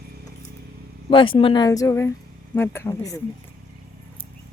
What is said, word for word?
બસ મને હાલ જો હવે મત ખાવ.